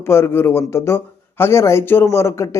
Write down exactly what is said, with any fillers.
ರೂಪಾಯಿ ಇರುವಂಥದ್ದು. ಹಾಗೆ ರಾಯಚೂರು ಮಾರುಕಟ್ಟೆ